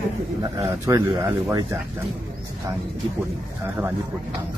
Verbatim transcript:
ช่วยเหลือหรือบริจาคจากทางญี่ปุ่นทางรัฐบาลญี่ปุ่น